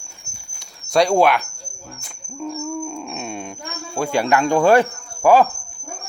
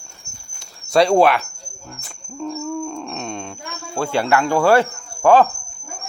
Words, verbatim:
ใส่อั่วโอ้ยเสียงดังตัวเฮ้ยพอ